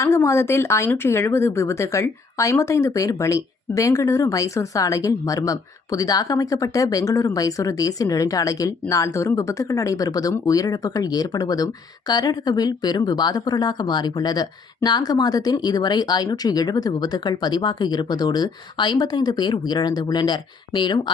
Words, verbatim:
நான்கு மாதத்தில் ஐநூற்றி எழுபது விபத்துகள், ஐம்பத்தைந்து பேர் பலி. பெங்களூரு மைசூர் சாலையில் மர்மம். புதிதாக அமைக்கப்பட்ட பெங்களூரு மைசூரு தேசிய நெடுஞ்சாலையில் நாள்தோறும் விபத்துகள் நடைபெறுவதும் உயிரிழப்புகள் ஏற்படுவதும் கர்நாடகாவில் பெரும் விவாதப் பொருளாக மாறியுள்ளது. நான்கு மாதத்தில் இதுவரை ஐநூற்றி எழுபது விபத்துகள் பதிவாக இருப்பதோடு ஐம்பத்தைந்து பேர் உயிரிழந்துள்ளனர். மேலும்